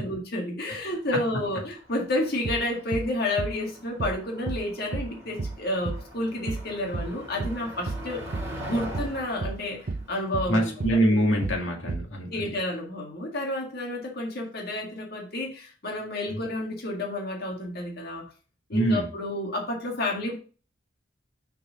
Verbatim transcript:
కూర్చొని. సో, మొత్తం చీకటయిపోయింది. హడావిడి చేస్తున్నారు. పడుకున్నారు, లేచారు. ఇంటికి తెచ్చి ఆహ్, స్కూల్‌కి తీసుకెళ్లారు వాళ్ళు. అది నా ఫస్ట్ గుర్తున్న అంటే అనుభవం అనమాట. మర్చిపోలేని మూమెంట్ అనమాట అంతే. థియేటర్ అనుభవము. తర్వాత తర్వాత కొంచెం పెద్దగయితున్న కొద్దీ మనం హ్మ్. మేల్కొనే ఉండి చూడడం అలవాటవుతుంటది కదా! ఇంకా హ్మ్. అప్పుడు అప్పట్లో ఫ్యామిలీ